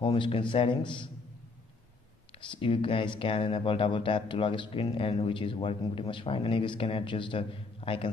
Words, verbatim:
home screen settings. So you guys can enable double tap to lock screen, and which is working pretty much fine, and you guys can adjust the icons